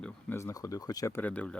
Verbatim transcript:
Не знаходив, хоча передивляв.